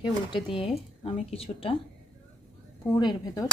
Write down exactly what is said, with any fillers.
উল্টে দিয়ে আমি কিছুটা পুর এর ভেতর